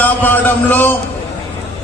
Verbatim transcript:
పాఠంలో